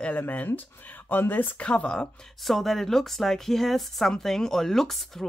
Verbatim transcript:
element on this cover so that it looks like he has something or looks through